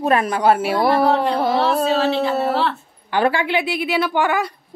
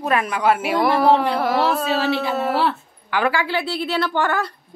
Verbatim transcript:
पुरानमा गर्ने हो हाम्रो काकीलाई देखिदिएन पर